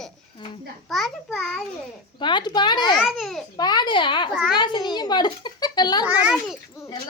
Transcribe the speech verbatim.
பாடு பாடு பாட்டு பாடு பாடு சுபாஷ் நீயும் பாடு எல்லாரும் பாடு